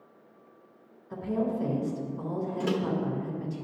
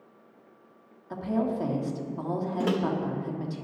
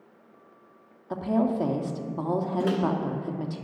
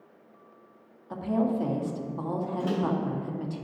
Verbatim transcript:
A pale-faced, bald-headed butler had materialized.